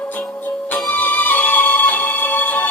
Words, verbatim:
(no speech)